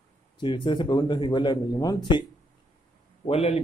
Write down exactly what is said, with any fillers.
Si ustedes se preguntan si huele al limón, sí, huele al limón.